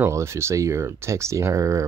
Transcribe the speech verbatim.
Or if you say you're texting her